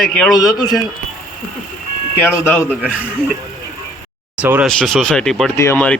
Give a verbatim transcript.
કેળું જતું છે કેળું દાવ તો સૌરાષ્ટ્ર સોસાયટી પડતી અમારી